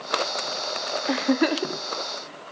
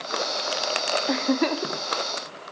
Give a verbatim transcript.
(no speech)